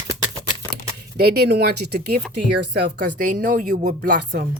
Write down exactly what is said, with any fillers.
They didn't want you to give to yourself because they know you would blossom.